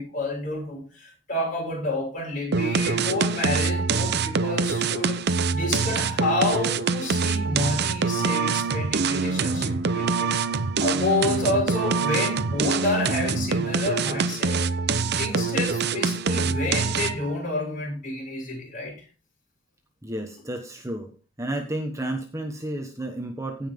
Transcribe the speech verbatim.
people to, to talk about the openly. Before marriage, both people should discuss how to see money is saved spent in relationship. Uh, goals also when both are having similar mindset. Things stays peaceful when they don't argument begin easily, right? Yes, that's true. And I think transparency is the important